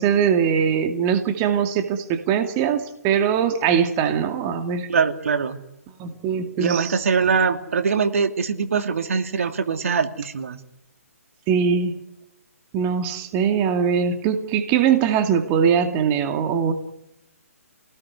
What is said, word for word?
de, no escuchamos ciertas frecuencias, pero ahí están, ¿no? A ver. Claro, claro. Okay, pues, digamos, esta sería una, prácticamente ese tipo de frecuencias sí serían frecuencias altísimas. Sí, no sé, a ver, ¿qué, qué, qué ventajas me podría tener? O,